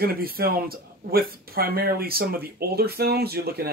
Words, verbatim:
going to be filmed with primarily some of the older films. You're looking at